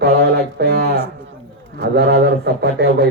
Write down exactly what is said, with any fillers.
पळावं लागतं. हजार हजार सपाट्या